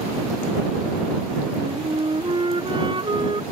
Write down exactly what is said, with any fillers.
(no speech)